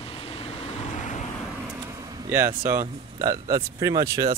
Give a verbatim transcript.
Yeah, so that, that's pretty much it. That's